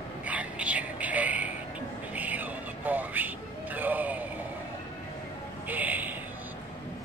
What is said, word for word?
Concentrate. Feel the force flow. Yes.